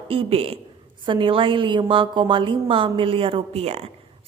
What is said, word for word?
I B senilai lima koma lima miliar rupiah.